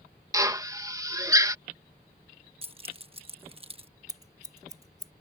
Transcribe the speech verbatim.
(no speech)